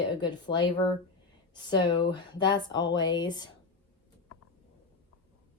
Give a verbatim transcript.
a good flavor. So that's always